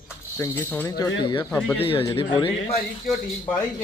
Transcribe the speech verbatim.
ਚੰਗੀ ਸੋਹਣੀ ਝੋਟੀ ਆ, ਫੱਬਦੀ ਆ ਜਿਹੜੀ ਪੂਰੀ ਭਾਜੀ ਝੋਟੀ ਬਾਹਲੀ